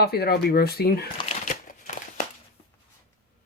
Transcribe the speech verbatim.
coffee that I'll be roasting.